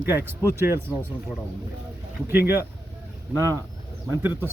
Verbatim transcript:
ఇంకా ఎక్స్పోజ్ చేయాల్సిన అవసరం కూడా ఉంది. ముఖ్యంగా నా మంత్రిత్వ